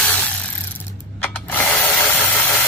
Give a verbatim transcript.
(no speech)